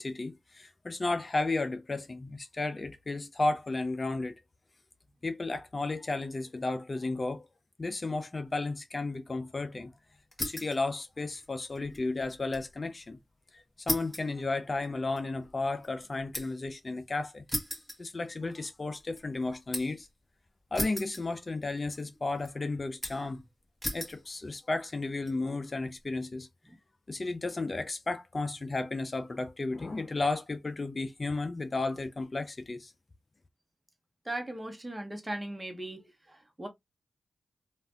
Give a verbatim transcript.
city, but it's not heavy or depressing. Instead, it feels thoughtful and grounded. People acknowledge challenges without losing hope. This emotional balance can be comforting. The city allows space for solitude as well as connection. Someone can enjoy time alone in a park or find conversation in a cafe. This flexibility supports different emotional needs. I think this emotional intelligence is part of Edinburgh's charm. It res- respects individual moods and experiences. The city doesn't expect constant happiness or productivity, it allows people to be human with all their complexities. That emotional understanding may be what